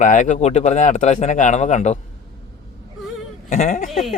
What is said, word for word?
പ്രായമൊക്കെ കൂട്ടി പറഞ്ഞാൽ അടുത്ത പ്രാവശ്യം തന്നെ കാണുമ്പോൾ കണ്ടോ?